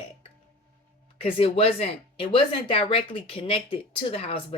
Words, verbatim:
because it wasn't it wasn't directly connected to the house, but